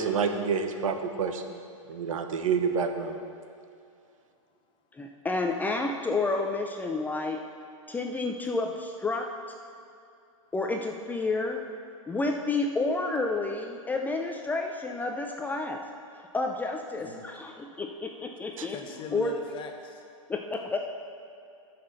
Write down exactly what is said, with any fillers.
So I can get his proper question, and we don't have to hear your background. An act or omission like tending to obstruct or interfere with the orderly administration of this class of justice. or,